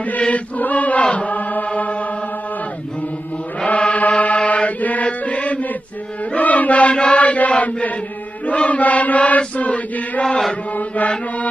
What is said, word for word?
twubaha n'umurage twimitse rungano rya mbere rungano sugira rungano